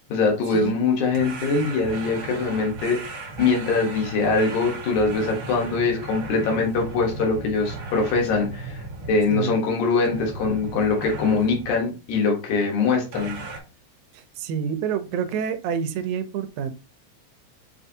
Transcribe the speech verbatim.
O sea, tú ves mucha gente del día a día que realmente mientras dice algo, tú las ves actuando y es completamente opuesto a lo que ellos profesan. Eh, no son congruentes con, con lo que comunican y lo que muestran. Sí, pero creo que ahí sería importante.